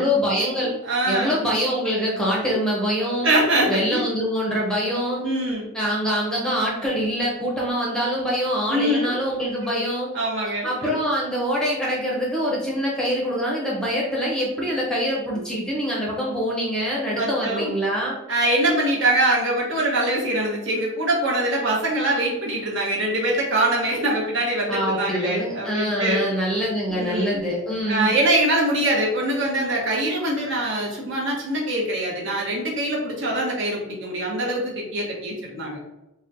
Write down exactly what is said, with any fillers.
எவ்ளோ பயங்கள். எவ்ளோ பயம் உங்களுக்கு காட்டெருமை பயம், வெள்ளம் வந்துருமோன்ற பயம். ம். அங்க அங்கங்க ஆட்கள் இல்ல, கூட்டமா வந்தாலும் பயம், ஆள் ம். இல்லனாலும் உங்களுக்கு பயம். ஆமாங்க. அப்புறம் அந்த ஓடைய கடக்கிறதுக்கு ஒரு சின்ன கயிறு குடுக்குறாங்க. இந்த பயத்துல எப்படி அந்த கயிற புடிச்சுக்கிட்டு நீங்க அந்த பக்கம் போனீங்க? நடுக்கம் அச்சோ! வரலீங்களா? அ என்ன பண்ணிட்டாங்க, அங்க மட்டும் ஒரு நல்ல விஷயம் நடந்துச்சு. எங்க கூட போனதுல பசங்கலாம் வெயிட் பண்ணிட்டு இருந்தாங்க. ரெண்டு பேத்த காணோமே, நம்ம பின்னாடி வந்துட்டு இருந்தாங்களே அப்படிதானே. ஆ, அப்படின்ட்டு. ஆ நல்லதுங்க, ம். நல்லது. அ ம். ஏன்னா எங்கனால முடியாது. பொண்ணுக்கு வந்து அந்த கயிறு வந்து நான் சும்மானா சின்ன கயிறு கிடையாது. நான் ரெண்டு கையில புடிச்சா தான் அந்த கயிற பிடிக்க முடியும். அந்த அளவுக்கு கெட்டியா கட்டி வச்சிருந்தாங்க.